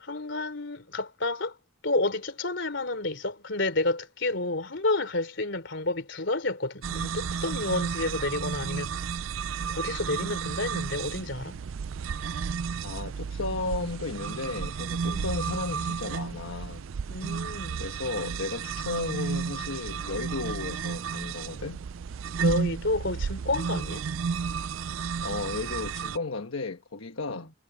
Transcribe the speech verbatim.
한강 갔다가 또 어디 추천할 만한 데 있어? 근데 내가 듣기로 한강을 갈 수 있는 방법이 두 가지였거든? 뭐 뚝섬 유원지에서 내리거나 아니면 어디서 내리면 된다 했는데 어딘지 알아? 아, 뚝섬도 있는데 사실 뚝섬 사람이 진짜 많아. 음, 그래서 내가 추천하는 거는 사실 여의도에서 가는 거거든. 여의도? 거기 증권가 아니야? 어, 여의도 증권가인데 거기가 응.